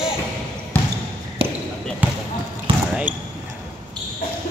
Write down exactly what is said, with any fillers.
Alright.